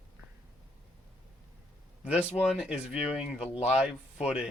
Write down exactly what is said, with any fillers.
This one is viewing the live footage